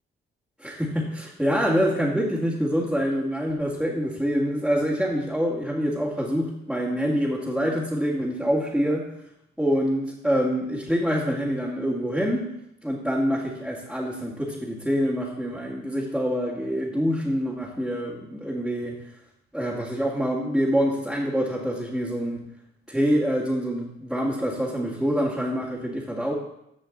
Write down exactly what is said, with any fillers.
Ja, ne, das kann wirklich nicht gesund sein in allen Aspekten des Lebens. Also ich habe mich auch, ich habe mir jetzt auch versucht, mein Handy immer zur Seite zu legen, wenn ich aufstehe. Und ähm, ich lege meistens mein Handy dann irgendwo hin und dann mache ich erst alles. Dann putze ich mir die Zähne, mache mir mein Gesicht sauber, gehe duschen, mache mir irgendwie, äh, was ich auch mal mir morgens jetzt eingebaut habe, dass ich mir so ein Tee, äh, so, so ein warmes Glas Wasser mit Flohsamenschalen mache für die Verdauung.